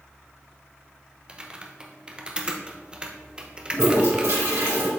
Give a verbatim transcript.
(no speech)